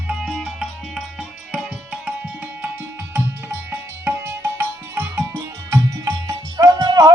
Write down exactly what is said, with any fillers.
(no speech)